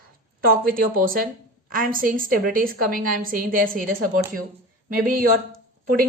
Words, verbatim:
talk with your person. I am seeing stability is coming. I am seeing they are serious about you. Maybe you are putting